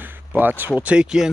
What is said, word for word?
But we'll take you in